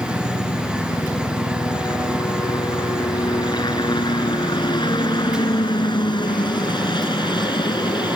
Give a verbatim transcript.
(no speech)